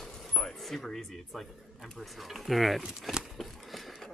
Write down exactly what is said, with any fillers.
Oh, it's super easy. It's like Empress roll. All right.